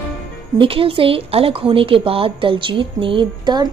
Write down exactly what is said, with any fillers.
निखिल से अलग होने के बाद दलजीत ने दर्द